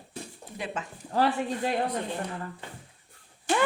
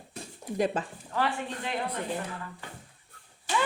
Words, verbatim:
Hindi pa. Oh, sige, Joy. Oh, sige. Na lang.